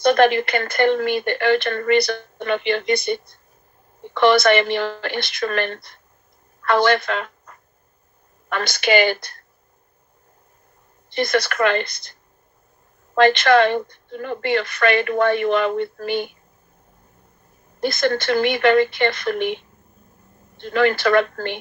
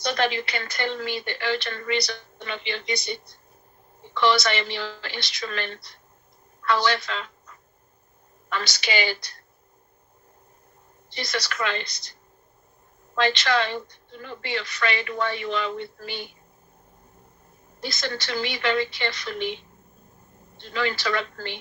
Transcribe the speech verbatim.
so that you can tell me the urgent reason of your visit, because I am your instrument. However, I'm scared. Jesus Christ, my child, do not be afraid while you are with me. Listen to me very carefully. Do not interrupt me.